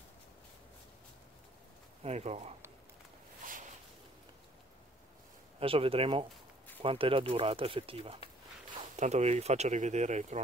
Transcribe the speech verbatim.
Ecco qua. Adesso vedremo quanta è la durata effettiva, tanto vi faccio rivedere il cronometro.